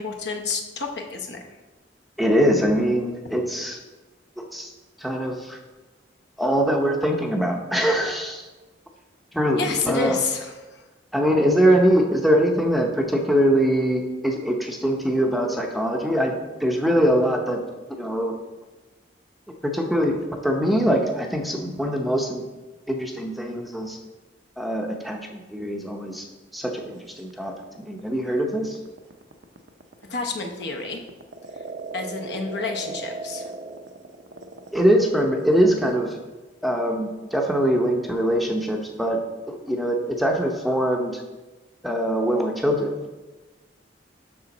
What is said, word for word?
important topic, isn't it? It is. I mean, it's it's kind of all that we're thinking about. Truly. Yes, it uh, is. I mean, is there any is there anything that particularly is interesting to you about psychology? I there's really a lot that, you know, particularly for me, like I think some, one of the most interesting things is uh, attachment theory is always such an interesting topic to me. Have you heard of this? Attachment theory, as in in relationships. It is from it is kind of um, definitely linked to relationships, but you know it's actually formed uh, when we're children.